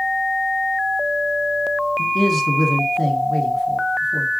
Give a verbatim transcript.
What is the withered thing waiting for before